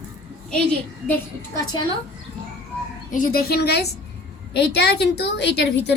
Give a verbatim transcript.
এই যে দেখ কাছে আনো, এই যে দেখেন গাইস, এইটা কিন্তু এইটার ভিতরে